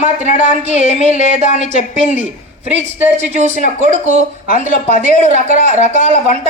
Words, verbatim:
అమ్మ తినడానికి ఏమీ లేదా అని చెప్పింది. ఫ్రిడ్జ్ తెరిచి చూసిన కొడుకు అందులో పదిహేడు రకాల రకాల వంట